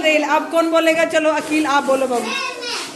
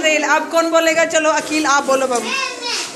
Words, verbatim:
अब कौन बोलेगा? चलो अकील आप बोलो बाबू।